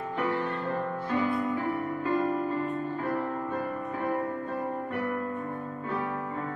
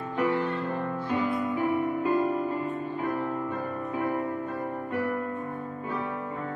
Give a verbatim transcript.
(no speech)